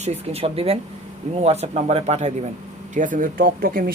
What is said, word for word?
Screenshot দিবেন, imo WhatsApp নাম্বারে পাঠিয়ে দিবেন। ঠিক আছে, টক টকে